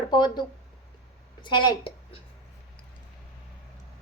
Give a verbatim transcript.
పోవద్దు, సైలెంట్.